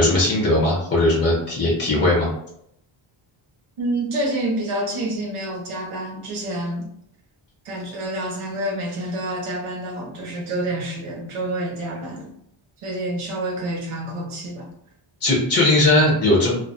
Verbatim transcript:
有什么心得吗？或者有什么体体会吗？嗯，最近比较庆幸没有加班，之前感觉两三个月每天都要加班到就是九点十点，周末也加班，最近稍微可以喘口气吧。旧旧金山有这